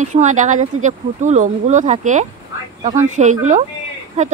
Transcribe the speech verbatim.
অনেক সময় দেখা যাচ্ছে যে খুঁটু লোমগুলো থাকে, তখন সেইগুলো